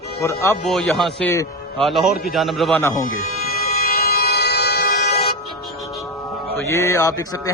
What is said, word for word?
और अब वो यहाँ से लाहौर की जानब रवाना होंगे। तो ये आप देख सकते हैं